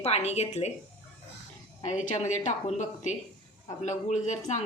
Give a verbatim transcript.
पाणी घेतले आणि याच्यामध्ये टाकून बघते आपला गूळ जर चांगला